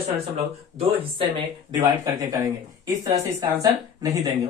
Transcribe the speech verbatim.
शून्य दशमलव दो हिस्से में डिवाइड करके करेंगे। इस तरह से इसका आंसर नहीं देंगे।